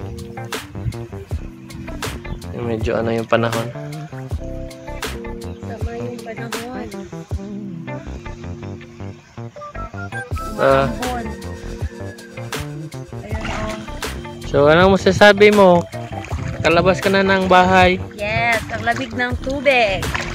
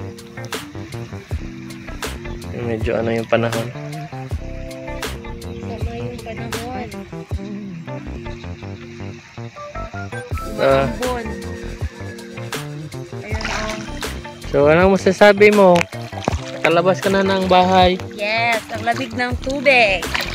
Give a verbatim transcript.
Medyo ano yung panahon. Sama yung panahon. Uh, so, anong masasabi mo? Kalabas ka na ng bahay? Yes, ang lamig ng tubig.